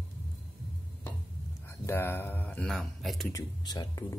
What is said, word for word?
ada enam, eh tujuh, satu,